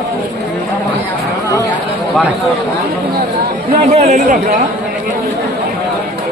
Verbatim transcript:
Vale.